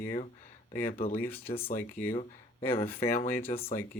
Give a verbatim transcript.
you. They have beliefs just like you. They have a family just like you.